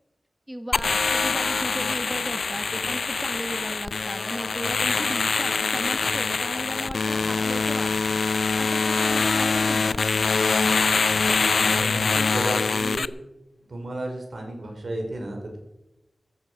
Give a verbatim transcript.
किंवा आजूबाजूचे जे नेबर्स असतात ते पण खूप चांगले बोलायला लागतात आणि आपल्याला त्यांची भाषा समजते त्यामुळे मला वाटतं आपलं जे असं कुठे ना कुठे व्हायला पाहिजे. मला तर वाटतं, की तुम्हाला जी स्थानिक भाषा येते ना, तर